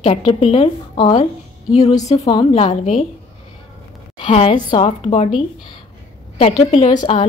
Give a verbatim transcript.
caterpillar or Eurysiform larvae has soft body. Caterpillars are